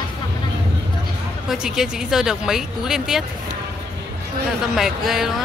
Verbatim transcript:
Thôi chị kia chị rơi được mấy cú liên tiếp. Tao mệt ghê luôn á.